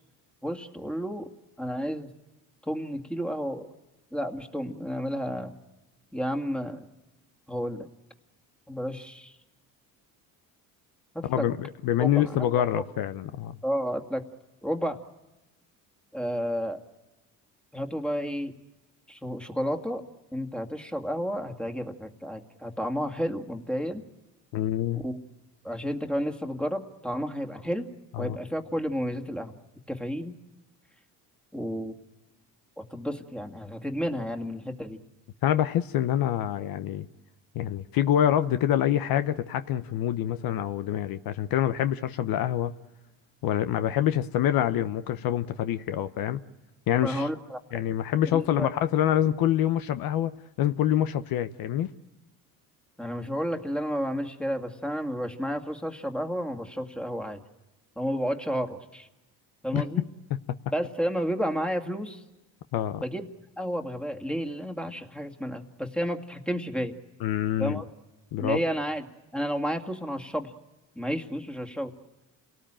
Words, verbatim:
بص تقول له انا عايز تمن كيلو قهوة. لا مش تمن، نعملها يا عم، هقول لك بلاش. هات اه بم- لك بما اني ربع، لسه هات لك بجرب ربع. فعلا اه. اه هات لك ربع. آه هاتوا بقى ايه، شو- شوكولاتة. انت هتشرب قهوة هتعجبك، هت- هت- طعمها حلو مبدئيا. مم. وعشان انت كمان لسه بتجرب، طعمها هيبقى حلو اه. وهيبقى فيها كل مميزات القهوة، الكافيين و... وهتتبسط يعني، هتدمنها يعني من الحتة دي. بس انا بحس ان انا يعني يعني في جوايا رفض كده لاي حاجه تتحكم في مودي مثلا او دماغي، فعشان كده ما بحبش اشرب لا قهوه ولا ما بحبش استمر عليهم. ممكن اشربهم تفاريحي اه فاهم يعني. انا هقول مش لك على حاجة. يعني ما احبش اوصل انت لمرحله اللي انا لازم كل يوم اشرب قهوه، لازم كل يوم اشرب شاي، فاهمني؟ انا مش هقول لك اللي انا ما بعملش كده، بس انا ما بيبقاش معايا فلوس اشرب قهوة، ما بشربش قهوة عادي، او ما بقعدش اهرش. فاهم قصدي؟ بس لما بيبقى معايا فلوس اه. بجيب قهوة بغباء. ليه؟ لأن أنا بعشق حاجة اسمها القهوة، بس هي ما بتتحكمش فيا. فاهم امم. قصدي؟ اللي برافو. هي أنا عادي، أنا لو معايا فلوس أنا هشربها، معيش فلوس مش هشربها.